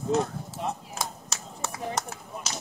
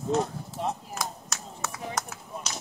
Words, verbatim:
Just north of